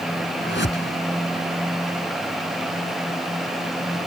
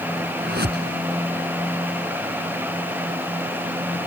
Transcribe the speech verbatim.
(no speech)